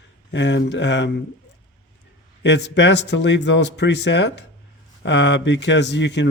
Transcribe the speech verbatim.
And um, it's best to leave those preset uh, because you can